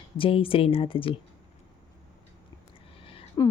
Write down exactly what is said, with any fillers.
Jay Shrinathji.